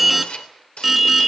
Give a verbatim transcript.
(no speech)